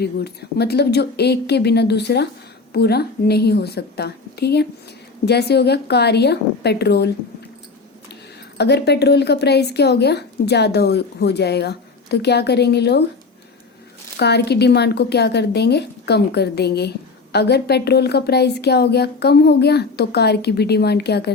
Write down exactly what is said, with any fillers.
Goods, मतलब जो एक के बिना दूसरा पूरा नहीं हो सकता। ठीक है, जैसे हो गया कार या पेट्रोल। अगर पेट्रोल का प्राइस क्या हो गया, ज्यादा हो, हो जाएगा तो क्या करेंगे लोग, कार की डिमांड को क्या कर देंगे, कम कर देंगे। अगर पेट्रोल का प्राइस क्या हो गया, कम हो गया तो कार की भी डिमांड क्या कर